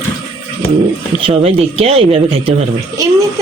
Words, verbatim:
সবাই দেখে এইভাবে খাইতে পারবে। এমনিতে